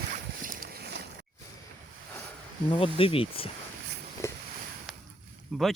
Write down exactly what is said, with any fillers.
Ну от дивіться. Бачите?